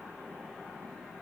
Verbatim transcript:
(no speech)